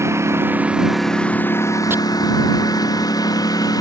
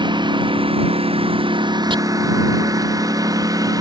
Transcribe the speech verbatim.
(no speech)